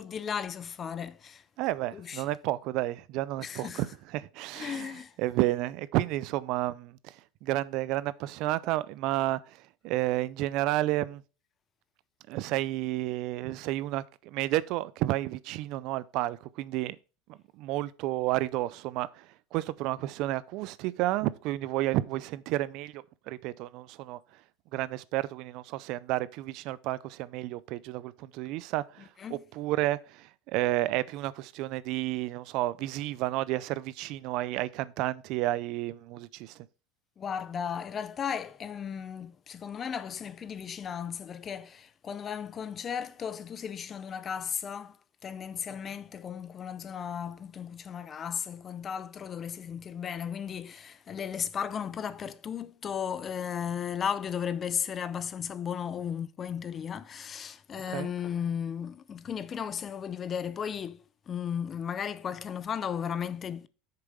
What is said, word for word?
di là li so fare. Eh beh, non è poco, dai, già non è poco. Ebbene, e quindi insomma, mh, grande, grande appassionata, ma eh, in generale mh, sei, sei una, che- mi hai detto che vai vicino, no, al palco, quindi molto a ridosso, ma questo per una questione acustica, quindi vuoi, vuoi sentire meglio, ripeto, non sono un grande esperto, quindi non so se andare più vicino al palco sia meglio o peggio da quel punto di vista, Mhm. oppure eh, è più una questione di, non so, visiva, no? Di essere vicino ai, ai cantanti e ai musicisti. Guarda, in realtà è, è un- secondo me è una questione più di vicinanza, perché quando vai a un concerto, se tu sei vicino ad una cassa, tendenzialmente comunque una zona appunto in cui c'è una cassa e quant'altro dovresti sentir bene, quindi le, le spargono un po' dappertutto, eh, l'audio dovrebbe essere abbastanza buono ovunque in teoria. Ok? Ehm, quindi è più una questione proprio di vedere. Poi mh, magari qualche anno fa andavo veramente